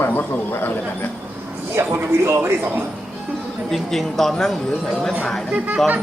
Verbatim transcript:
มามดลงมาอะไรแบบเนี้ยเหี้ยคนกับวิดีโอไม่ได้สองจริงๆตอนนั่งอยู่เฉยๆไม่ถ่ายนะตอน